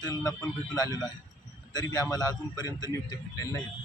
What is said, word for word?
त्यांना पण भेटून आलेलो आहे, तरी बी आम्हाला अजूनपर्यंत नियुक्त्या भेटलेल्या नाही.